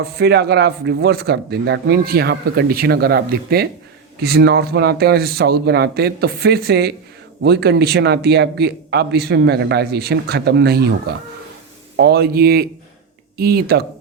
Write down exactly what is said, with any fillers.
फिर अगर आप रिवर्स करते हैं, दैट मीन्स यहाँ पे कंडीशन अगर आप देखते हैं किसी नॉर्थ बनाते हैं और इसे साउथ बनाते हैं तो फिर से वही कंडीशन आती है आपकी, अब इसमें मैग्नेटाइजेशन ख़त्म नहीं होगा और ये ई तक